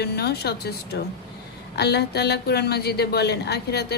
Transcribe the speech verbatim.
জন্য সচেষ্ট। আল্লাহ তাআলা কুরআন মাজিদে বলেন, আখিরাতের